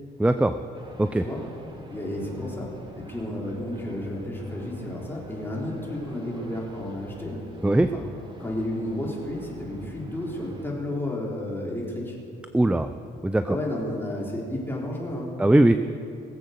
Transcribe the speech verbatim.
D'accord, ok. Il y a, c'est pour ça. Et puis on, donc je fais chauffage, c'est alors ça. Et il y a un autre truc qu'on a découvert quand on a acheté. Oui. Enfin, quand il y a eu une grosse pluie, c'était une fuite d'eau sur le tableau euh, électrique. Oula, d'accord. Ah ouais, non, c'est hyper dangereux. Hein. Ah oui, oui.